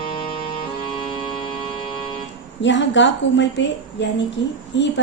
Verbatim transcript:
यहाँ गा कोमल पे यानी कि ही पर